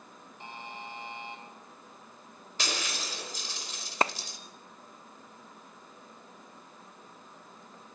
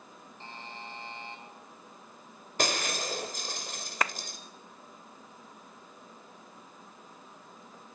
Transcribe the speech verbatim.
(no speech)